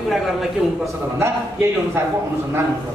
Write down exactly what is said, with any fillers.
कुरा गर्नलाई के हुनुपर्छ भन्दा यही अनुसारको अनुसन्धान हुनुपर्छ।